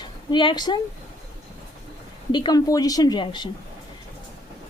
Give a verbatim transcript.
reaction, decomposition reaction.